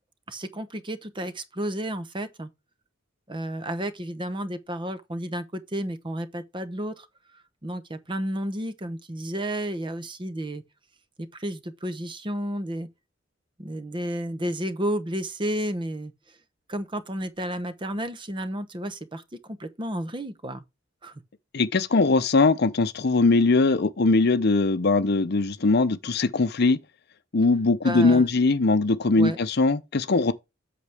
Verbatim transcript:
C'est compliqué, tout a explosé en fait, heu, avec évidemment des paroles qu'on dit d'un côté, mais qu'on répète pas de l'autre. Donc il y a plein de non-dits comme tu disais, il y a aussi des des prises de position, des des des des égos blessés, mais comme quand on était à la maternelle finalement, tu vois? C'est parti complètement en vrille, quoi. Et qu'est-ce qu'on ressent quand on se trouve au milieu au au milieu de, ben, de de justement de tous ces conflits où beaucoup de Bah, non-dits, manque de ouais. communication? Qu'est-ce qu'on re